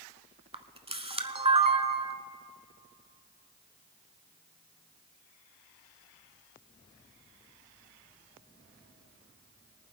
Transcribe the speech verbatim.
(no speech)